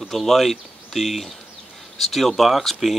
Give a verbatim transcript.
With the light, the steel box beam